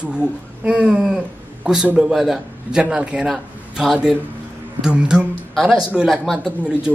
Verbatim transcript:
kusoo dhawaada janaalkeena Fadil Dum Dum ana isdhow laakiin maanta dad meel